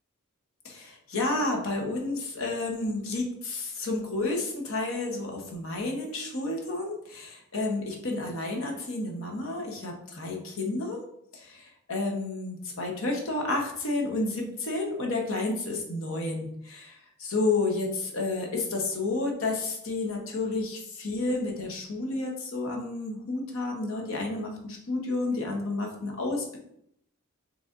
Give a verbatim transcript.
Ja, bei uns, ähm, liegt's zum größten Teil so auf meinen Schultern. Ähm, ich bin alleinerziehende Mama. Ich habe drei Kinder, ähm, zwei Töchter, achtzehn und siebzehn und der Kleinste ist neun. So, jetzt, äh, ist das so, dass die natürlich viel mit der Schule jetzt so am Hut haben, ne? Die eine macht 'n Studium, die andere macht 'ne Ausb